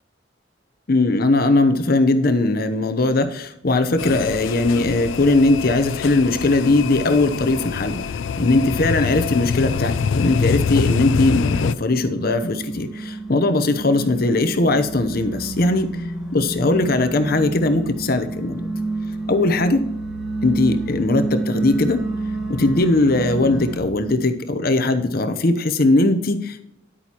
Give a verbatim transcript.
إمم، أنا أنا متفهم جدًا الموضوع ده، وعلى فكرة آآ يعني آآ كون إن أنتِ عايزة تحلّي المشكلة دي، دي أول طريق في الحل، إن أنتِ فعلًا عرفتِ المشكلة بتاعتِك، وإن أنتِ عرفتِ إن أنتِ ما بتوفّريش وبتضيّعي فلوس كتير. الموضوع بسيط خالص ما تقلقيش، هو عايز تنظيم بس. يعني بُصّي، هاقول لِك على كام حاجة كده ممكن تساعدِك في الموضوع ده. أول حاجة، أنتِ المرتب تاخديه كده وتدّيه لوالدِك أو والدتِك أو لأي حد تعرفيه، بحيث إن أنتِ